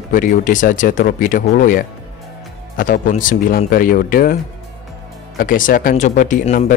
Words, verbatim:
periode saja terlebih dahulu ya, ataupun sembilan periode. Oke, saya akan coba di enam